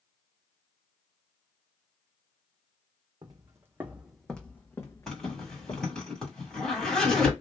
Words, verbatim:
(no speech)